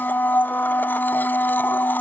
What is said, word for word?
(no speech)